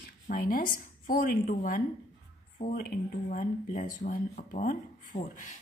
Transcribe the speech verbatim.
minus four into one, four into one plus one upon four.